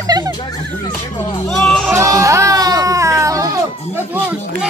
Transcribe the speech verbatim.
Ah!